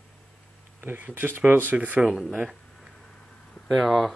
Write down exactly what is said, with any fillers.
You can just about see the filament there. They are